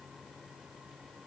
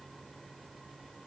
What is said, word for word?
(no speech)